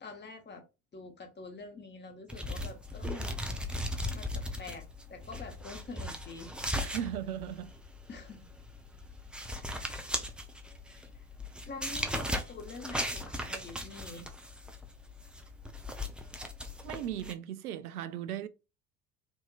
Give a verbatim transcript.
ตอนแรกแบบดูการ์ตูนเรื่องนี้เรารู้สึกว่าแบบเออมันแปลกแต่ก็แบบเออสนุกดีแล้วนี่การ์ตูนเรื่องไหนที่อยู่ที่มือไม่มีเป็นพิเศษนะคะดูได้